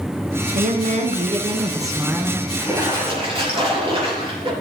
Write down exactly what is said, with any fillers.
Ayan na, bigyan na ng smile.